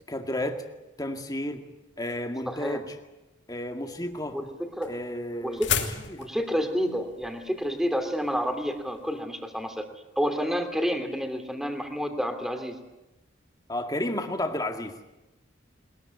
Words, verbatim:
كادرات، تمثيل، آه، مونتاج، صحيح. آه، موسيقى. والفكرة آه، والفكرة والفكرة جديدة، يعني فكرة جديدة على السينما العربية ك- كلها، مش بس على مصر. هو الفنان كريم ابن الفنان محمود عبد العزيز. آه كريم محمود عبد العزيز.